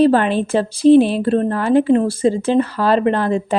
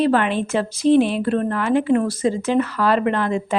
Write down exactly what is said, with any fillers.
ਬਾਣੀ ਜਪਜੀ ਨੇ ਗੁਰੂ ਨਾਨਕ ਨੂੰ ਸਿਰਜਣਹਾਰ ਬਣਾ ਦਿੱਤਾ